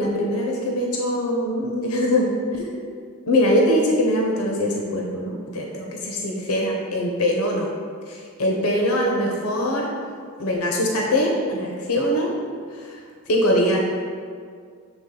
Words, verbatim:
La primera vez que me he hecho mira, ya te he dicho que me lavo todos los días el cuerpo, ¿no? Te tengo que ser sincera, el pelo no. El pelo a lo mejor, venga, asústate, reacciona, cinco días.